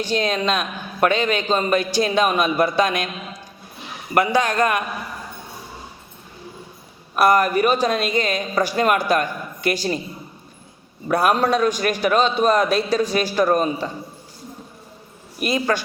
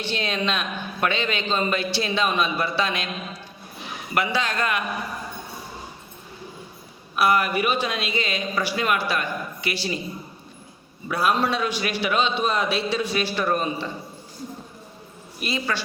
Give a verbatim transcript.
ಯೋಜನೆಯನ್ನು ಪಡೆಯಬೇಕು ಎಂಬ ಇಚ್ಛೆಯಿಂದ ಅವನು ಅಲ್ಲಿ ಬರ್ತಾನೆ. ಬಂದಾಗ ಆ ವಿರೋಚನನಿಗೆ ಪ್ರಶ್ನೆ ಮಾಡ್ತಾಳೆ ಕೇಶಿನಿ, ಬ್ರಾಹ್ಮಣರು ಶ್ರೇಷ್ಠರೋ ಅಥವಾ ದೈತ್ಯರು ಶ್ರೇಷ್ಠರೋ ಅಂತ. ಈ ಪ್ರಶ್ನೆ